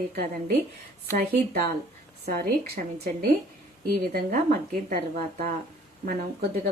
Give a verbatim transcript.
కాదండి సహీ దాల్ సారీ క్షమించండి ఈ విధంగా మగ్గిన తర్వాత మనం కొద్దిగా